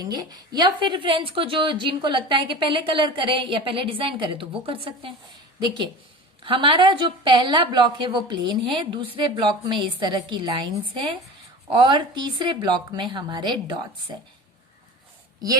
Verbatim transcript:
या फिर फ्रेंड्स को जो जिनको लगता है कि पहले कलर करें या पहले डिजाइन करें तो वो कर सकते हैं। देखिए हमारा जो पहला ब्लॉक है वो प्लेन है, दूसरे ब्लॉक में इस तरह की लाइंस है और तीसरे ब्लॉक में हमारे डॉट्स है। ये